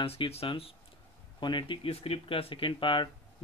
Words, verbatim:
ट्रांसक्रिप्शंस, phonetic script का second part